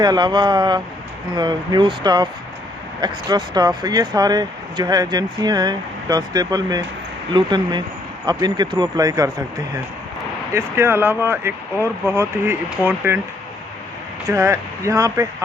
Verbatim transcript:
के अलावा new staff, extra staff, ये सारे जो है एजेंसियां हैं कांस्टेबल में, लूटन में, आप इनके थ्रू अप्लाई कर सकते हैं। इसके अलावा एक और बहुत ही इम्पोर्टेंट जो है यहाँ पे